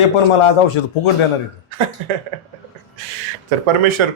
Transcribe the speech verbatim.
ते पण मला आज औषध फुकट देणार आहे. तर परमेश्वर